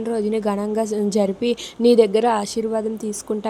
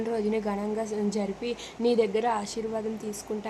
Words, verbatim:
రోజుని ఘనంగా జరిపి నీ దగ్గర ఆశీర్వాదం తీసుకుంటా